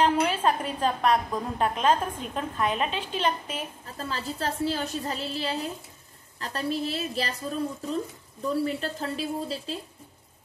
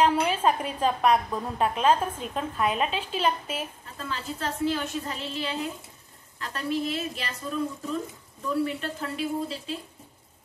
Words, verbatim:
त्यामुळे साखरेचा पाक बनवून टाकला तर श्रीखंड खायला टेस्टी लागते। आता माझी चाचणी अशी झालेली आहे। आता मी हे गॅसवरून उतरून दोन मिनिटं थंडी होऊ देते।